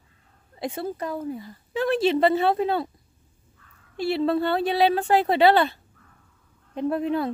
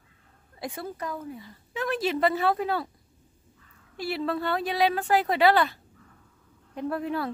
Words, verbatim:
ไอ้ซุ้มเก่าเนี่ยค่ะแล้วมายืนบังเฮาพี่น้องมายืนบังเฮาอย่าเล่นมาใส่ข่อยเด้อล่ะเห็นป่ะพี่น้อง